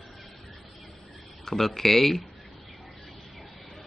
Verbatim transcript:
kabel K.